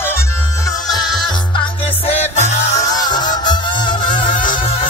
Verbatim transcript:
(no speech)